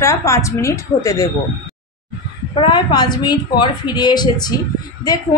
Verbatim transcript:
পাঁচ মিনিট হতে দেব। প্রায় পাঁচ মিনিট পর ফিরে এসেছি। দেখুন